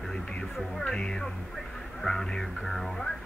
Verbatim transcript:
Really beautiful, tan, brown-haired girl.